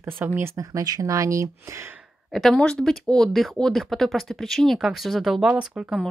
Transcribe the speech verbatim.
совместных начинаний. Это может быть отдых. Отдых по той простой причине, как все задолбало, сколько можно